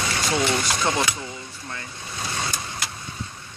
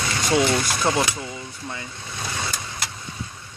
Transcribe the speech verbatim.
tools, couple of tools, my